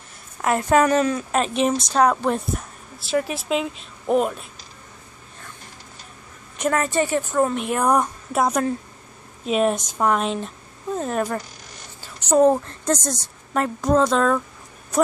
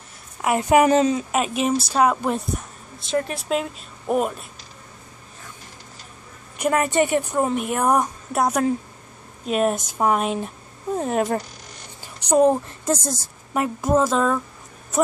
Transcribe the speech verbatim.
I found them at GameStop with Circus Baby. Or can I take it from here, Gavin? Yes, fine. Whatever. So, this is my brother.